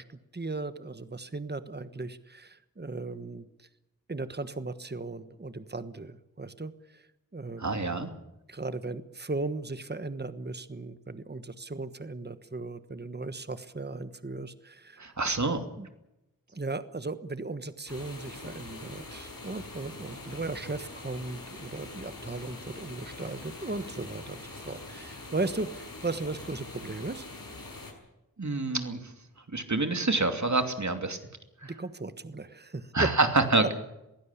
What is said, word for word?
studiert? Also, was hindert eigentlich, ähm, in der Transformation und im Wandel, weißt du? Ah Ähm, ja, grade wenn Firmen sich verändern müssen, wenn die Organisation verändert wird, wenn du neue Software einführst. ach so. Ja, also wenn die Organisation sich verändert und, und, und 'n neuer Chef kommt oder die Abteilung wird umgestaltet und so weiter und so fort. Weißt du, was so das große Problem ist? Hm, ich bin mir nicht sicher. Verrat's mir am besten. Die Komfortzone. Okay.